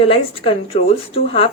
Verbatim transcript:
realized controls to have